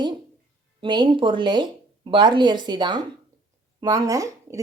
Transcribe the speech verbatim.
Main பொருளே barley அரிசி தான். வாங்க இது